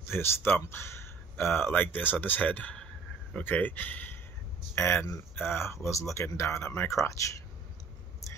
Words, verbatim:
his thumb uh, like this on his head, okay, and uh, was looking down at my crotch.